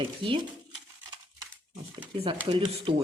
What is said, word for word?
такі, ось такі запелюсточки.